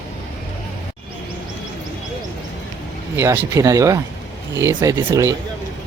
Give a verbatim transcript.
हे अशी फिरणारी बघा, हेच आहे ते सगळे